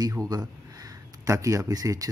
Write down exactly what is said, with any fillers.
होगा ताकि आप इसे अच्छे